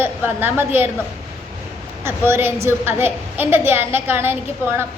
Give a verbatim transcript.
വന്നാൽ മതിയായിരുന്നു. അപ്പോൾ രഞ്ജു, അതെ എൻ്റെ ധ്യാനിനെ കാണാൻ എനിക്ക് പോകണം.